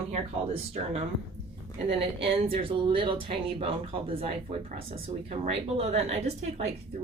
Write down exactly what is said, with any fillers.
here called the sternum, and then it ends, there's a little tiny bone called the xiphoid process. So we come right below that, and I just take like three